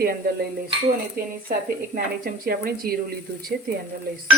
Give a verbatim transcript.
તે અંદર લઈ લઈશું અને તેની સાથે એક નાની ચમચી આપણે જીરું લીધું છે તે અંદર લઈશું।